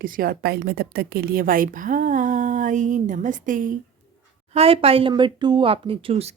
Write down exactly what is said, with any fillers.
किसी और पाइल में। तब तक के लिए बाय बाय, नमस्ते। हाय पाइल नंबर टू आपने चूज़